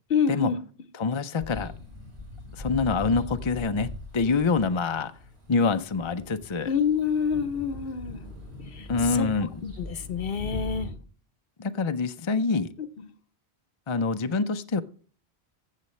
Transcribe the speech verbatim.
うんうんうでも、ん。友達だから、そんなの阿吽の呼吸だよねっていうような、まあ、ニュアンスもありつうーつん。うーそうん。なんですね。だから実際、うん。あの、自分として